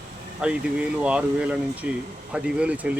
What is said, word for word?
ఐదు వేలు ఆరు వేల నుంచి పదివేలు చెల్లి